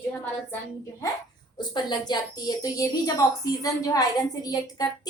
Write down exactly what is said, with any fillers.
जो है हमारा जंग जो है उस पर लग जाती है। तो ये भी जब ऑक्सीजन जो है आयरन से रिएक्ट करती